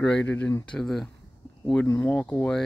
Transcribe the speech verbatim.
graded into the wooden walkway.